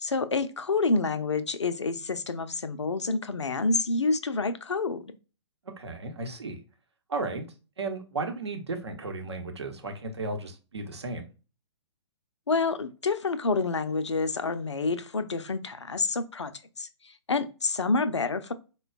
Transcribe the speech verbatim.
So, a coding language is a system of symbols and commands used to write code. Okay, I see. All right. And why do we need different coding languages? Why can't they all just be the same? Well, different coding languages are made for different tasks or projects, and some are better for